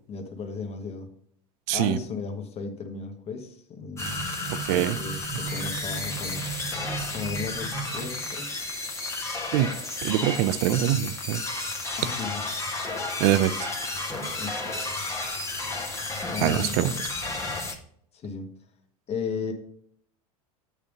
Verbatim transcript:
Ya te parece demasiado. Ah, Sí, listo, mira, justo ahí termina el quiz. Mm, ok. Entonces se pueden acá como, como ver las respuestas. Sí, yo creo que hay más preguntas, ¿no? Sí, En efecto, listo. hay más Ah, preguntas. sí, sí. Eh,